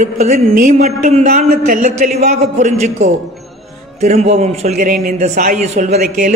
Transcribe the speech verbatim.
இருப்பது நீ மட்டும்தான் தெல்ல தெளிவாக புரிஞ்சுக்கோ. திரும்பவும் சொல்கிறேன், இந்த சாயி சொல்வதை கேளு.